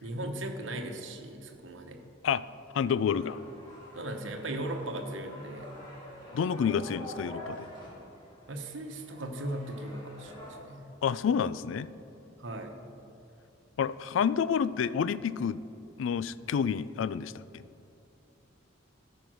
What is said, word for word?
日本強くないですし、そこまで。あ、ハンドボールが。そうなんですよ。やっぱりヨーロッパが強いので、どの国が強いんですか、ヨーロッパで。まあスイスとか強かった記憶がしますね。あ、そうなんですね。はい。あれ、ハンドボールってオリンピックの競技にあるんでしたっけ？